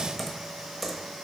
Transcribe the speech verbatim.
(no speech)